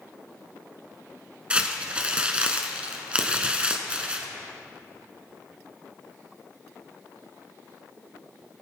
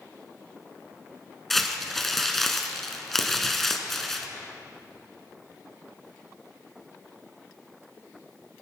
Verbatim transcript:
(no speech)